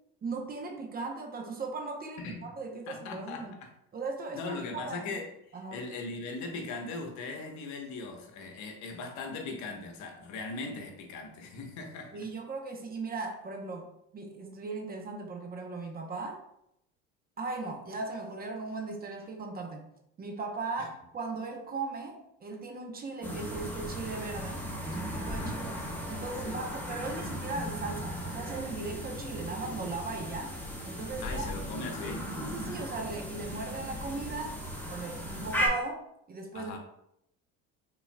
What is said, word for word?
No tiene picante, o sea, tu sopa no tiene picante, ¿de qué estás hablando? O sea, esto, esto No, lo que pasa es no... que el, Ajá. el nivel de picante de ustedes es nivel Dios. Eh, eh, es bastante picante, o sea, realmente es picante. Y yo creo que sí, y mira, por ejemplo, mi- es bien interesante porque, por ejemplo, mi papá, ay no, ya se me ocurrieron un montón de historias que contarte. Mi papá, cuando él come, él tiene un chile que es este chile verde, es un tipo de chile. Entonces va, pero él ni siquiera de salsa, se hace el directo chile, nada más lo lava y ya. Entonces Ay, se lo come así. sí, sí, sí, o sea, le, le muerde la comida, o le un bocado, y después Ajá.